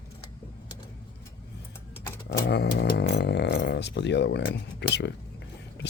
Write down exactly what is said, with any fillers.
Uh, let's put the other one in, just for, just